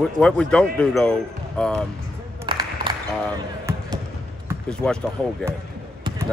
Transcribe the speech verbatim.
What we don't do, though, um, um, is watch the whole game.